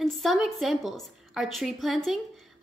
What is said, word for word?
And some examples are tree planting,